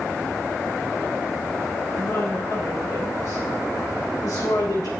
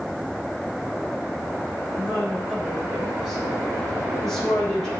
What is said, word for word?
This is where they